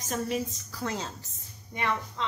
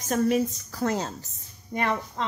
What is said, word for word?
some minced clams. Now,